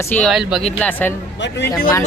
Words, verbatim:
C oil बघितलं असेल